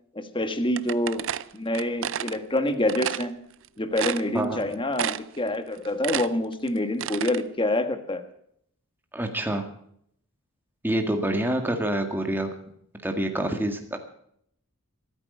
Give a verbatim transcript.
Specially जो नए electronic gadgets हैं, जो पहले मेड इन हाँ चाइना लिख के आया करता था, वो मोस्टली मेड इन कोरिया लिख के आया करता है। अच्छा, ये तो बढ़िया कर रहा है कोरिया, मतलब ये काफी ज-